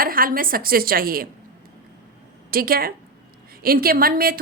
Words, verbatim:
हर हाल में सक्सेस चाहिए, ठीक है। इनके मन में